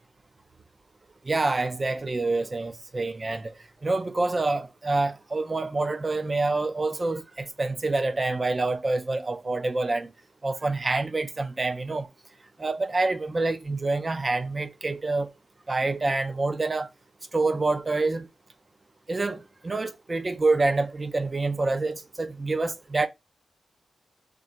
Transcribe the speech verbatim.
Yeah, exactly the way you're saying, saying and you know because uh, uh all more modern toys may are also expensive at a time while our toys were affordable and often handmade sometime you know uh, but I remember like enjoying a handmade kit uh, kite and more than a store bought toys is a you know it's pretty good and a pretty convenient for us. It's, it's a, give us that